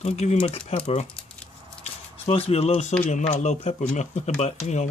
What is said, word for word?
Don't give you much pepper. It's supposed to be a low sodium, not low pepper milk, but you know.